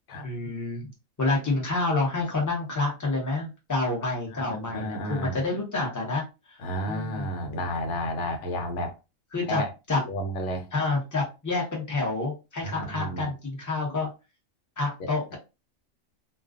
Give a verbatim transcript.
อืมเวลากินข้าวเราให้เขานั่งคละกันเลยไหมเก่าใหม่อ่าเก่าใหม่อ่าเนี่ยอ่าคือมันจะได้รู้จักกันนะอ่าอืมได้ได้ได้พยายามแบบคือจับให้แบบจับรวมกันเลยอ่าจับแยกเป็นแถวให้อ่าคละคละอ่ากันกินข้าวก็พักเดี๋ยวโต๊ะ